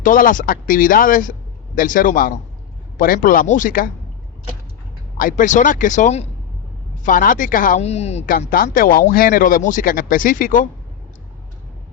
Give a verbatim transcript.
todas las actividades del ser humano. Por ejemplo, la música. Hay personas que son fanáticas a un cantante o a un género de música en específico.